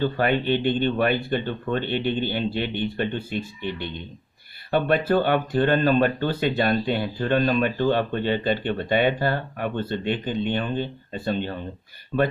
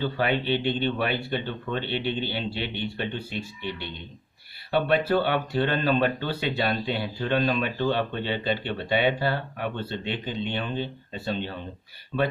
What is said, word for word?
to five A degree, y is equal to four A degree and z is equal to six A degree. अब बच्चों आप theorem number two से जानते हैं, theorem number two आपको जो है करके बताया था, आप उसे देख कर लिए होंगे और समझे होंगे।